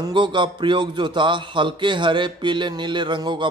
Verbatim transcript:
रंगों का प्रयोग जो था हल्के हरे, पीले, नीले रंगों का